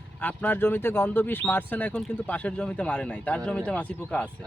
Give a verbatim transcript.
আপনার জমিতে গন্ধ বিষ মারছেন এখন, কিন্তু পাশের জমিতে মারে নাই, তার জমিতে মাছি পোকা আছে।